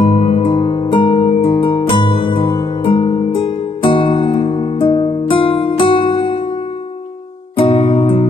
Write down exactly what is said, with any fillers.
(no speech)